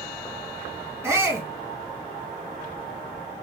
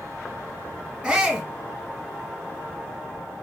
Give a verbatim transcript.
Hey!